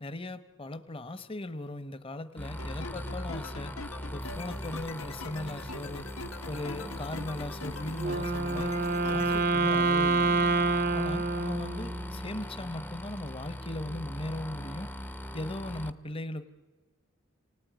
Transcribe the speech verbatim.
நெறைய பல பல ஆசைகள் வரும். இந்த காலத்தில எத பார்த்தாலும் ஆசை. ஒரு ஃபோன தொறந்தா ஒரு ட்ரெஸ் மேல ஆசை, ஒரு ஒரு கார் மேல ஆசை, ஒரு வீடு மேல ஆசை. இந்த மாரி ஆசைக்கு வந்து அளவே இல்ல. ஆனா, நம்ம வந்து சேமிச்சா மட்டும் தான் நம்ம வாழ்க்கையில வந்து முன்னேறவும் முடியும். ஏதோ நம்ம பிள்ளைகளுக்கு